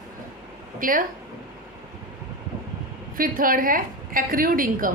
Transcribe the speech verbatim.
Clear. फिर third है accrued income.